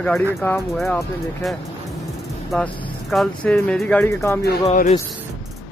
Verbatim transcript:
गाड़ी का काम हुआ है, आपने देखा है। बस कल से मेरी गाड़ी का काम भी होगा और इस